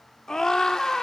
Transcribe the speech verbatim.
(no speech)